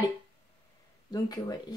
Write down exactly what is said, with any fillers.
Allez. Donc euh, ouais,